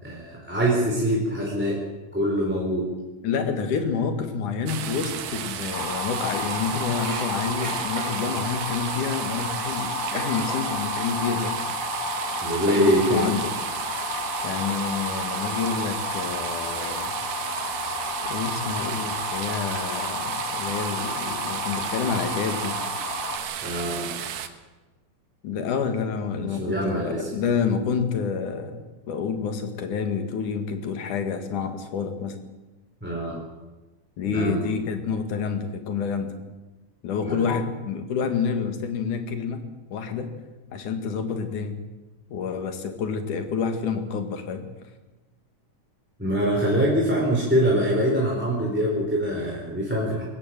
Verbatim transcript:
عايز تسيب هتلاقي كله موجود. لأ ده غير مواقف معيّنة في وسط ال المواقع اللي ممكن هو مثلًا عايز ناخد بالنا وإحنا بنتكلم فيها مواقف حلوة، إحنا نفسنا كنا بنتكلم فيها دلوقتي. زي إيه كده؟ يعني لمّا آجي أقول لك كان اسمها إيه؟ اللي هي اللي هي اللي كنت باتكلم على إعدادي. آه. ده آه، ده أنا لمّا مش كنت مجمع الاسم. ده لمّا كنت باقول باسط كلامي وتقول يمكن تقول حاجة أسمعها أصفادك مثلًا. اه. دي اه. دي كانت نقطة جامدة، كانت جملة جامدة. اللي هو كل واحد اه. كل واحد مننا بيبقى مستني منك كلمة واحدة عشان تظبط الدنيا، وبس كل كل واحد فينا متكبر، فاهم؟ ما خلي بالك دي فعلا مشكلة بقى بعيدا عن عمرو دياب وكده، دي فعلا في